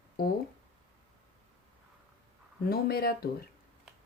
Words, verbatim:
o numerador.